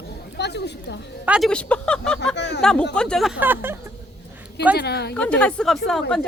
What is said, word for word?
빠지고 싶다. 빠지고 싶어? 나 못 건져가. 괜찮아. 건져갈 수가 없어. 건져.